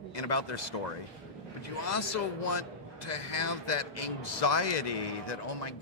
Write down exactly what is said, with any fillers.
and about their story, but you also want to have that anxiety that, oh my